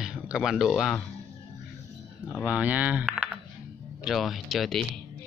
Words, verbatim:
Các bạn đổ vào, đổ vào nha. Rồi chờ tí.